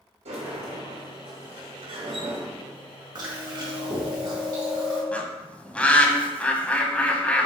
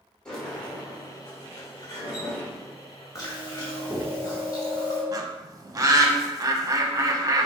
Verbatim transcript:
(no speech)